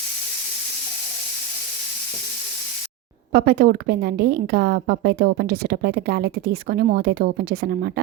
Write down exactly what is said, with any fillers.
పప్పు అయితే ఉడికిపోయిందండి. ఇంకా పప్పు అయితే ఓపెన్ చేసేటప్పుడు అయితే గాలి అయితే తీసుకొని మూత అయితే ఓపెన్ చేశాను అనమాట.